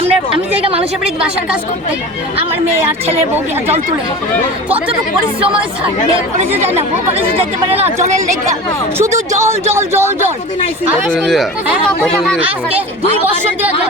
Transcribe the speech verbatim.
আমি জায়গা মানুষের বাড়িতে বাসার কাজ করতে আমার মেয়ে আর ছেলে বউ জল তুলে কতটুকু পরিশ্রম হয় স্যার। মেয়ে কলেজে যায় না, বউ কলেজে যেতে পারে না জলের লেখা, শুধু জল জল জল জল। আজকে দুই বছর দিয়ে জল